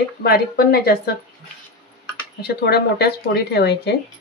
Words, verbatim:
बारीक पण नाही जास्त, अशा थोड्या मोठ्याच फोडी ठेवायच्या.